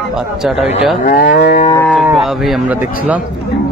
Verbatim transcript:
বাচ্চাটা ওইটা গাভী আমরা দেখছিলাম।